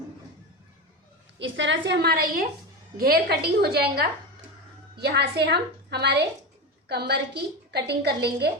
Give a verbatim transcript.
इस तरह से हमारा ये घेर कटिंग हो जाएगा। यहाँ से हम हमारे कमर की कटिंग कर लेंगे।